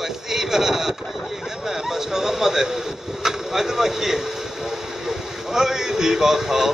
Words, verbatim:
Eyvah! Ben yenemem, başka olmadı. Hadi bakayım. Haydi bakalım.